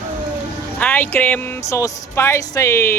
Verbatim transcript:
Ice cream so spicy